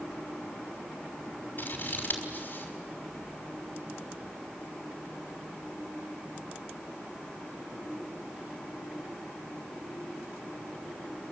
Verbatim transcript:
(no speech)